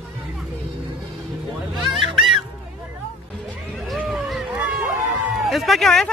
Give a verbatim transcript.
Es para que vayas a